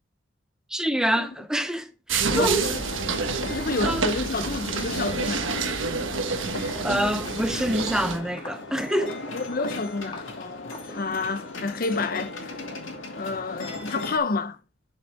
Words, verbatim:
是圆。是不是有有个小肚子，有小腿奶奶？呃，不是你想的那个。没有小肚腩。啊，黑白。呃，他胖吗？